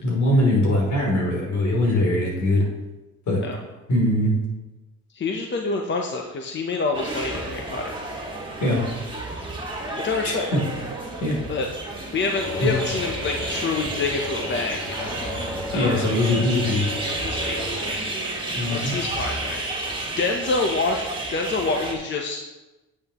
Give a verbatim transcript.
The woman in black. I remember that movie. It wasn't very that good, but Yeah. mm, He's just been doing fun stuff because he made all this money on Harry Potter, yeah, which I respect. yeah, But we haven't we haven't seen him like truly dig into a bag. yeah. So So it was easy. let's see his part. Denzel Wash Denzel Washington is just